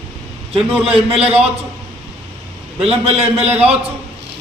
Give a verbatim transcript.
చెన్నూరులో MLA కావచ్చు, Bellampalli MLA కావచ్చు,